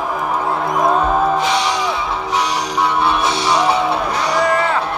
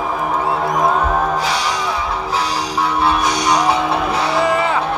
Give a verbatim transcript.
(no speech)